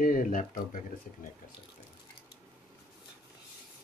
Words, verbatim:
Laptop वगैरह से connect कर सकते हैं।